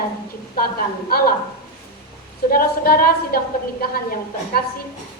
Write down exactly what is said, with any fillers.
Ciptakan Allah. Saudara-saudara sidang pernikahan yang terkasih,